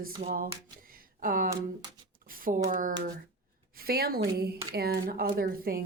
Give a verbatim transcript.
as well um, for family and other things.